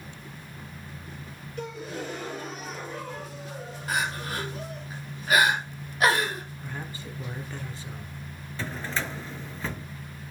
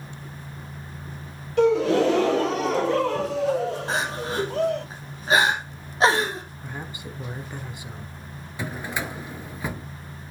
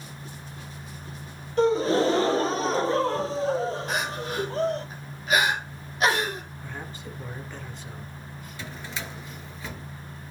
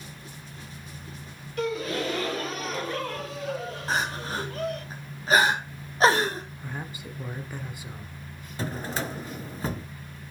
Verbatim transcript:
Perhaps it were better so.